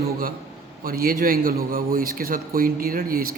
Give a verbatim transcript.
होगा और ये जो एंगल होगा वो इसके साथ कोइंटीरियर, ये इसके